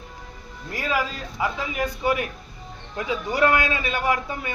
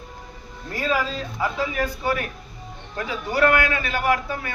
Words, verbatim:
మీరు అది అర్థం చేసుకొని కొంచెం దూరమైన నిలబడతాం.